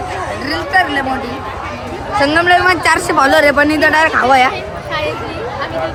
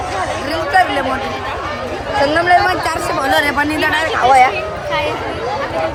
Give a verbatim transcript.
Reels तर लय मोठी संगमनेर मध्ये चारशे फॉलोअर आहे पण इथं डायरेक्ट हवा आहे.